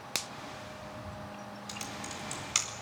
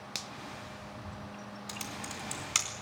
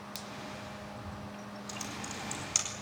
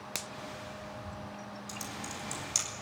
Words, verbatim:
(no speech)